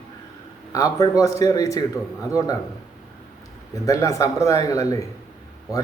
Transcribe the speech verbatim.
അപ്പോൾ positive reach കിട്ടുമെന്ന്. അതുകൊണ്ടാണ്. എന്തെല്ലാം സമ്പ്രദായങ്ങളല്ലേ.